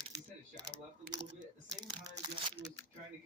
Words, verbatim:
He said his shadow left a little bit. At the same time, Justin was trying to